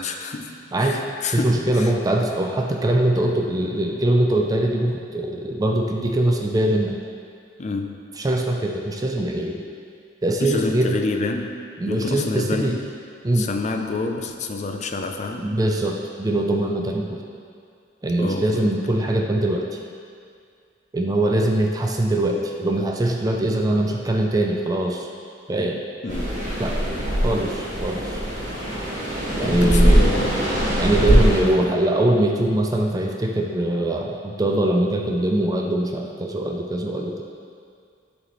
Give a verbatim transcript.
عادي. مفيش مشكله، ممكن تعدي، او حتى الكلام اللي انت قلته، الكلمه اللي انت قلتها دي ممكن ت- برضه تدي كلمه سلبيه منك. امم مفيش حاجه اسمها كده، مش لازم نغير تاثير مش لازم التغيير. تغريب يعني. مش ممكن لازم أصلا يبان تاثير. مم. سماعة جوه بس ما ظهرتش على أفعال. بالظبط، دي نقطه مهمه تانية برضه. ان مش اه. لازم كل حاجه تبان دلوقتي، ان هو لازم يتحسن دلوقتي. لو ما اتحسنش دلوقتي اذا انا مش هتكلم تاني خلاص. فاهم؟ مم. لا، خالص خالص. يعني يعني دايما هو لا، اول ما يتوب مثلا فيفتكر آه، عبد الله لما جه كلمه وقال له مش عارف كذا وقال له كذا وقال له كذا.